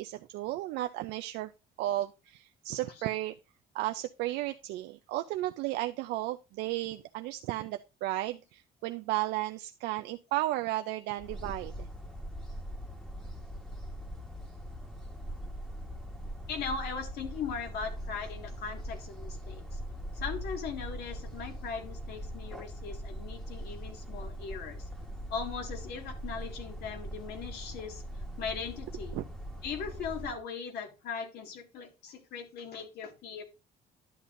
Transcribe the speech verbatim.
is a tool, not a measure of super uh, superiority. Ultimately, I hope they understand that pride, when balanced, can empower rather than divide. You know, I was thinking more about pride in the context of mistakes. Sometimes I notice that my pride mistakes me resist admitting even small errors, almost as if acknowledging them diminishes my identity. Do you ever feel that way that pride can secretly secretly make you appear